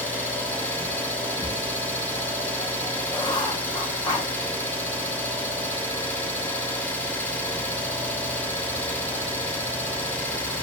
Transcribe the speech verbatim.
(no speech)